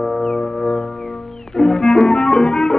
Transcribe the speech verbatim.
(no speech)